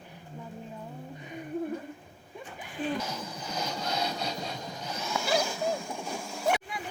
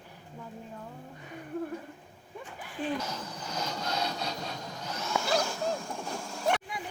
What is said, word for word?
Let me know.